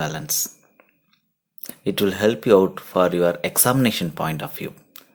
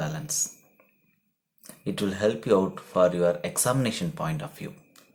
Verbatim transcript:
balance. It will help you out for your examination point of view.